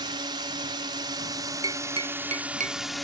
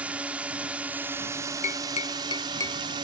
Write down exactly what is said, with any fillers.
(no speech)